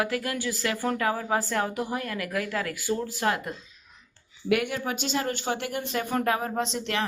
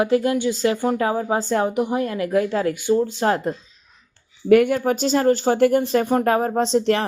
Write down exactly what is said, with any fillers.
Fatehganj સેફોન tower પાસે આવતો હોય અને ગઈ તારીખ સોળ સાત બે હજાર પચીસના રોજ ફતેગંજ સેફોન ટાવર પાસે ત્યાં